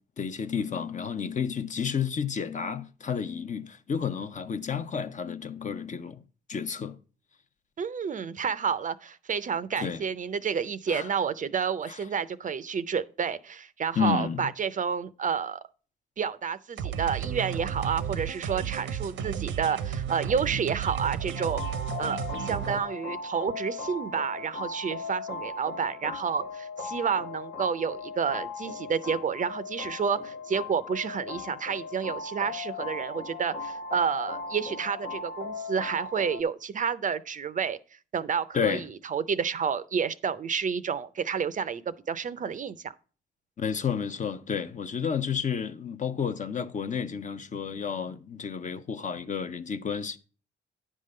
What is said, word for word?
的一些地方，然后你可以去及时的去解答他的疑虑，有可能还会加快他的整个的这种决策。嗯，太好了，非常感谢对，您的这个意见。那我觉得我现在就可以去准备，然后把嗯这封呃表达自己的意愿也好啊，或者是说阐述自己的呃优势也好啊，这种呃相当于投执信吧，然后去发送给老板，然后希望能够有一个积极的结果。然后即使说结果不是很理想，他已经有其他适合的人，我觉得呃也许他的这个公司还会有其他的职位。等到可对。以投递的时候，也等于是一种给他留下了一个比较深刻的印象。没错，没错，对，我觉得就是嗯包括咱们在国内经常说要这个维护好一个人际关系，